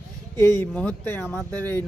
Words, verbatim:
এই মুহূর্তে আমাদের এই